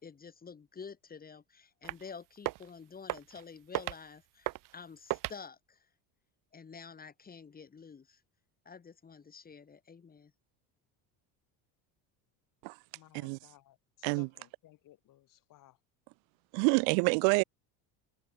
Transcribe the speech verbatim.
it just looked good to them, and they'll keep on doing it until they realize I'm stuck and now I can't get loose. I just wanted to share that. Amen. My and God. and Something. Thank you, Lord. Wow. Amen. Go ahead.